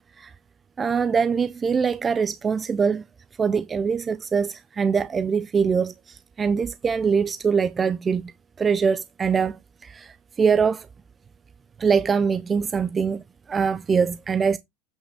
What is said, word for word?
Uh, then we feel like are responsible for the every success and the every failures, and this can leads to like a guilt, pressures, and a fear of like a making something uh, fierce. And I